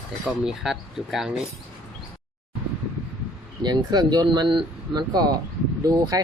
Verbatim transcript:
แต่ก็มีคัดอยู่กลางนี้อย่างเครื่องยนต์มันมันก็ดูค